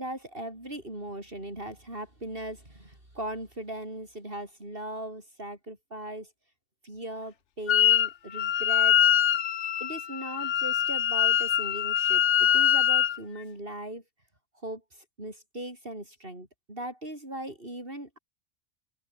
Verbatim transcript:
It has every emotion. It has happiness, confidence, it has love, sacrifice, fear, pain, regret. It is not just about a singing ship, it is about human life, hopes, mistakes, and strength. That is why, even